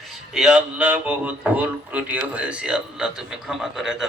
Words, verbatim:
ইয়া আল্লাহ বহুত ভুল ত্রুটি হয়েছে, আল্লাহ তুমি ক্ষমা করে দাও।